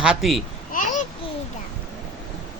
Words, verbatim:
হাতি